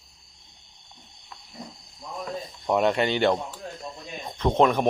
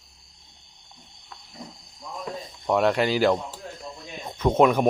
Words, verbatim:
พอแล้วแค่นี้เดี๋ยวทุกคนขโมย